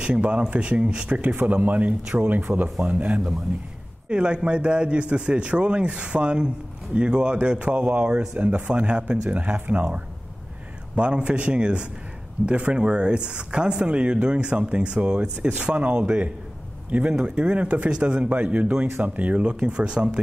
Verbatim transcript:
Fishing, bottom fishing, strictly for the money, trolling for the fun and the money. Like my dad used to say, trolling's fun. You go out there twelve hours and the fun happens in half an hour. Bottom fishing is different, where it's constantly you're doing something, so it's, it's fun all day. Even, though, even if the fish doesn't bite, you're doing something, you're looking for something.